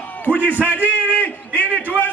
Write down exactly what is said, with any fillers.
kujisajili ili tuweze